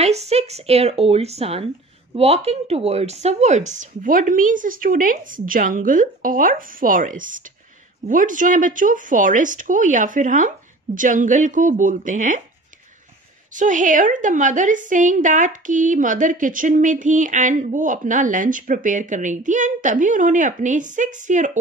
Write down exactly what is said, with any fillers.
My six-year-old son walking towards the woods. Wood means students jungle और forest. Woods जो है बच्चों forest को या फिर हम jungle को बोलते हैं. So here the mother is saying that कि mother kitchen में थी and वो अपना lunch prepare कर रही थी and तभी उन्होंने अपने six year old